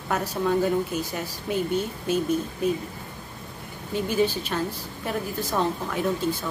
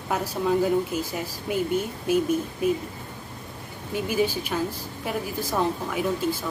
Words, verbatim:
para sa mga ganong cases. Maybe, maybe, maybe. Maybe there's a chance. Pero dito sa Hong Kong, I don't think so.